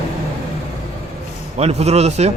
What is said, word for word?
많이 부드러워졌어요?